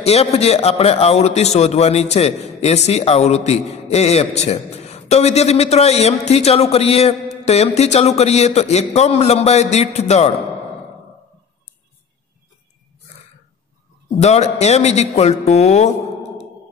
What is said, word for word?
F जे आपणे आवृत्ति शोधवानी छे एसी आवृत्ति ए एफ छे। तो विद्यार्थी मित्रों एम थी चालू करिए तो एम थी चालू करिए तो एकम लंबाई दीठ दળ दળ एम इज इक्वल टू